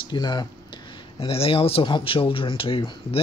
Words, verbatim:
you know, and that they also hump children too.